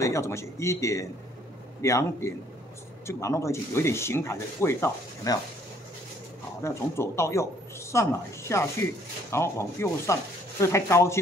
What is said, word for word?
要怎么写？一点、两点，这个把它弄在一起，有一点刑台的味道，有没有？好，那从左到右上来下去，然后往右上，这太高。